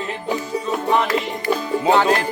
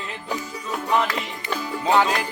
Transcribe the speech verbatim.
দুষ্টু ভারী